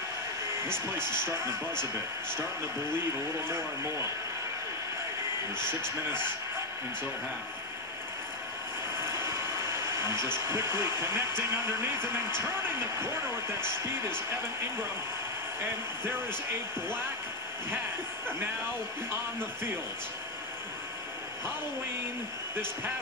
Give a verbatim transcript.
This place is starting to buzz a bit, starting to believe a little more and more. There's six minutes until half. And just quickly connecting underneath and then turning the corner with that speed is Evan Engram. And there is a black cat now on the field. Halloween this past